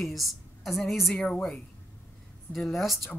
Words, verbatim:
is as an easier way. The less